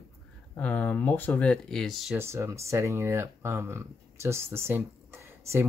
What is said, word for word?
Um, most of it is just um, setting it up, um, just the same same